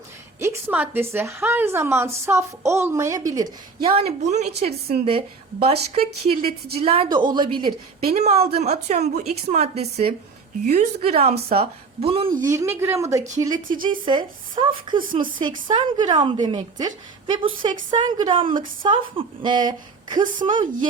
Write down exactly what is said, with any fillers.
X maddesi her zaman saf olmayabilir. Yani bunun içerisinde başka kirleticiler de olabilir. Benim aldığım, atıyorum bu X maddesi yüz gramsa bunun yirmi gramı da kirletici ise saf kısmı seksen gram demektir. Ve bu seksen gramlık saf e, kısmı